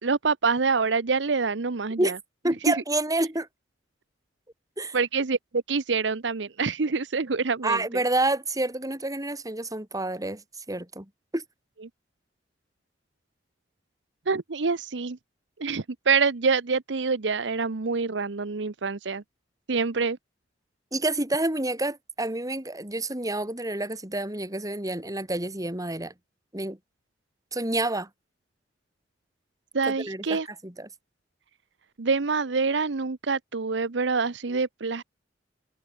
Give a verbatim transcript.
Los papás de ahora ya le dan nomás ya, Ya tienen. porque siempre quisieron también, Ay, seguramente. ¿verdad? Cierto que nuestra generación ya son padres, cierto. Sí. Ah, Y así, pero yo ya te digo, ya era muy random mi infancia. Siempre, Y casitas de muñecas, a mí me enca- yo soñaba con tener la casita de muñecas que se vendían en la calle así de madera. Me en- soñaba con ¿sabes tener esas qué? casitas. De madera nunca tuve, pero así de plástico.